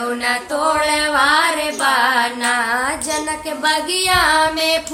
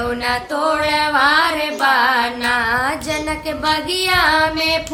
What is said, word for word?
ना तोड़वा रे बाना जनक बगिया में